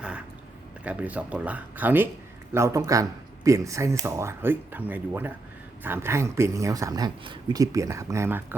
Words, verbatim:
อ่ากลายเป็นสองคนละคราวนี้เราต้องการเปลี่ยนไส้ดินสอเฮ้ยทำไงอยู่วะเนี่ยสามแท่งเปลี่ยนยังไงสามแท่งวิธีเปลี่ยนนะครับง่ายมาก